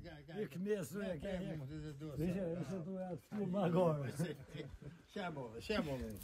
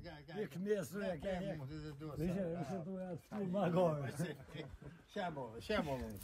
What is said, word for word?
Eu começo a ganhar. Deixa eu estou a filmar agora. Chama, chama.